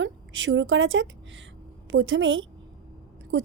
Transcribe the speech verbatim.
শুরু করা যাক। প্রথমেই